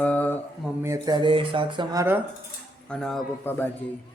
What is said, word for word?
Mummy અત્યારે શાક સમારે અને પપ્પા બહાર જઈ.